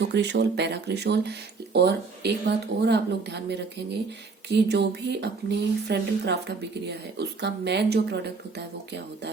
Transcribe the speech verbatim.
क्रिशोल, पैराक्रिशोल। और एक बात और आप लोग ध्यान में रखेंगे कि जो भी अपनी फ्रंटल क्राफ्ट अभिक्रिया है उसका मेन जो प्रोडक्ट होता है वो क्या होता है,